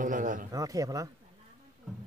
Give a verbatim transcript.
เอาเทพแล้ว